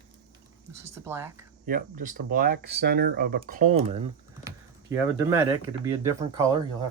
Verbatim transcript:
This is the black? Yep, just the black center of a Coleman. If you have a Dometic, it'd be a different color. You'll have